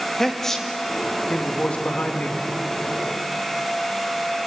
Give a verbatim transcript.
Catch! Came the voice behind me.